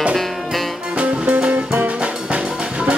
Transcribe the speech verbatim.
(no speech)